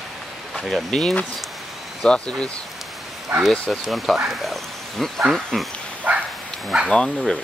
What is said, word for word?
I got beans, sausages. Yes, that's what I'm talking about. Mm-mm-mm. Along the river.